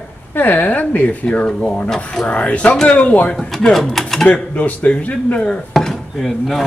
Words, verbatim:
And if you're going to fry some little white, then flip those things in there. And now